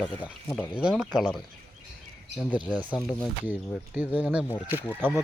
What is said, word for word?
കേട്ടോ ഇതാണ് കളറ്. എന്ത് രസമുണ്ടെന്ന് നോക്കി. വെട്ടി ഇതെങ്ങനെ മുറിച്ച് കൂട്ടാൻ